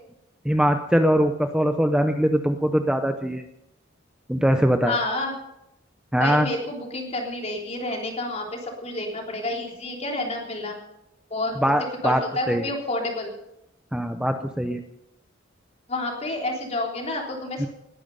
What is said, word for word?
हिमाचल और कसौल वसौल जाने के लिए तो तुमको तो ज्यादा चाहिए। तुम तो ऐसे बता रहे हाँ हो। भाई हाँ। मेरे को बुकिंग करनी रहेगी, रहने का वहां पे सब कुछ देखना पड़ेगा। इजी है क्या रहना मिलना? बहुत बात डिफिकल्ट बात तो होता है, वो सही भी है। अफोर्डेबल। हाँ बात तो सही है। वहां पे ऐसे जाओगे ना तो तुम्हें